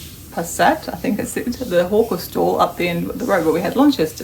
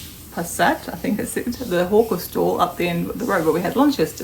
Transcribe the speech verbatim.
Passat, I think that's it, the hawker store up the end of the road where we had lunch yesterday.